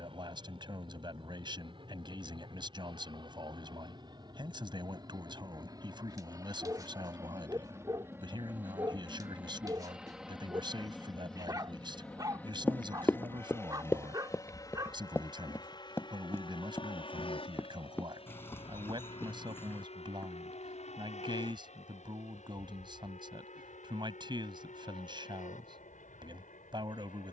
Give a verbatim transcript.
at last in tones of admiration, and gazing at Miss Johnson with all his might. Hence, as they went towards home, he frequently listened for sounds behind him, but hearing none, he assured his sweetheart that they were safe for that night at least. "Your son is a clever fellow, Nora," said the lieutenant, "but it would have been much better for him if he had come quiet." I wept myself almost blind, and I gazed at the broad golden sunset through my tears that fell in showers. Bowered over with